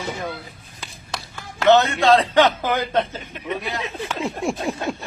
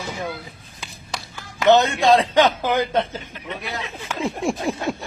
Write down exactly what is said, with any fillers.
ਲਓ ਜੀ ਤਾਰੇ ਹੋਏ ਟੱਚ ਹੋ ਗਿਆ।